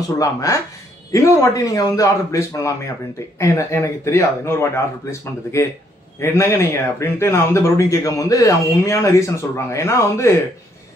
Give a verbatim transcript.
சொல்லாம இன்னொரு வாட்டி நீங்க வந்து ஆர்டர் பிளேஸ் பண்ணலாமே அப்படின்ட்டு எனக்கு தெரியாது. இன்னொரு வாட்டி ஆர்டர் பிளேஸ் பண்றதுக்கு என்னங்க நீங்க அப்படின்ட்டு நான் வந்து மறுபடியும் கேட்கும் போது அவங்க உண்மையான ரீசன் சொல்றாங்க. ஏன்னா வந்து